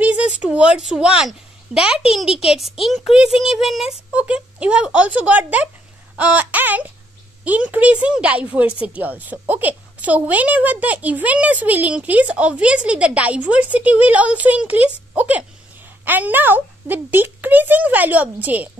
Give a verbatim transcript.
increases towards one. That indicates increasing evenness. Okay, you have also got that. Uh, and increasing diversity also. Okay, so whenever the evenness will increase, obviously the diversity will also increase. Okay, and now the decreasing value of J.